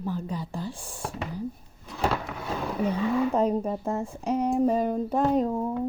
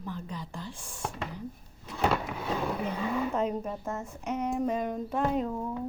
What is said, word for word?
mga gatas. Ayan. Meron tayong gatas and meron tayong